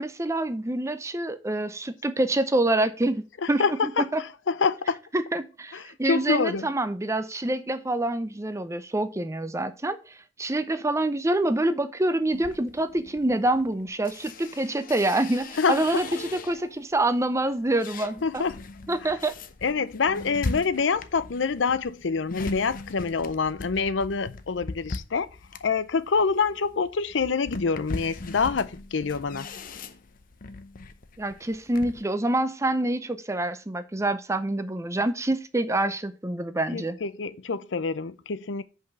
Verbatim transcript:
Mesela güllaçı, eee, sütlü peçete olarak görüyorum. Ya, Çok üzerine doğru. tamam, biraz çilekle falan güzel oluyor. Soğuk yeniyor zaten. Çilekle falan güzel ama böyle bakıyorum ya, diyorum ki bu tatlıyı kim neden bulmuş ya? Sütlü peçete yani. Aralarına peçete koysa kimse anlamaz diyorum hatta. Evet, ben e, böyle beyaz tatlıları daha çok seviyorum. Hani beyaz kremeli olan, e, meyveli olabilir işte. E, kakaoludan çok o tür şeylere gidiyorum niyeyse. Daha hafif geliyor bana. Ya kesinlikle. O zaman sen neyi çok seversin? Bak güzel bir tahminde bulunacağım. Cheesecake aşısındır bence. Cheesecake'i çok severim. Kesinlikle.